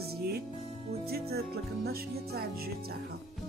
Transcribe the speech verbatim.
زيت وديت هاد الكناشيه تاع الجي تاعها.